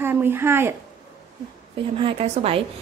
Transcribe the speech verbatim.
hai mươi hai ạ. vê hai mươi hai cây số bảy.